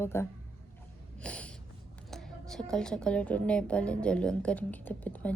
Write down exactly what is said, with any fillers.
बघा सकाळ सकाळ उठून नेपाळला झालो कारण की तब्येत माझी